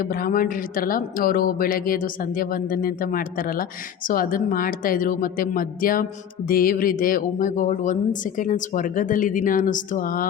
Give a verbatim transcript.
ಬ್ರಾಹ್ಮಣರು ಇರ್ತಾರಲ್ಲ ಅವರು ಬೆಳಗ್ಗೆ ಎದ್ದು ಸಂಧ್ಯಾ ವಂದನೆ ಅಂತ ಮಾಡ್ತಾರಲ್ಲ, ಸೊ ಅದನ್ನು ಮಾಡ್ತಾಯಿದ್ರು. ಮತ್ತು ಮಧ್ಯ ದೇವರಿದೆ. ಓ ಮೈ ಗಾಡ್, ಒಂದು ಸೆಕೆಂಡ್ ನಾನು ಸ್ವರ್ಗದಲ್ಲಿದ್ದೀನ ಅನ್ನಿಸ್ತು. ಆ